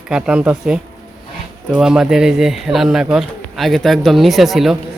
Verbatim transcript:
কাঠ আনতেছে। তো আমাদের এই যে রান্নাঘর আগে তো একদম নিচে ছিল,